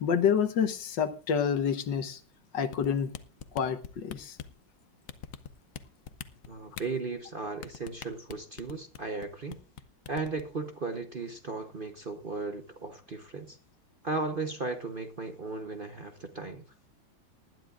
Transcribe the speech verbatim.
but there was a subtle richness I couldn't quite place. Uh, bay leaves are essential for stews, I agree. And a good quality stock makes a world of difference. I always try to make my own when I have the time.